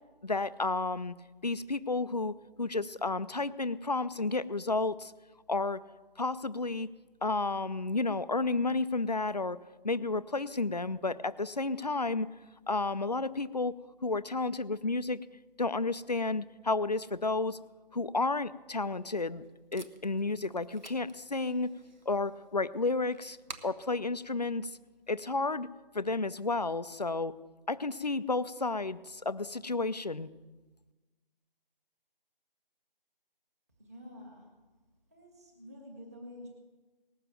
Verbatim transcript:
that um, these people who, who just um, type in prompts and get results are possibly, um, you know, earning money from that or maybe replacing them. But at the same time, um, a lot of people who are talented with music don't understand how it is for those who aren't talented in, in music, like who can't sing or write lyrics or play instruments. It's hard for them as well. So I can see both sides of the situation. Yeah, and it's really good the way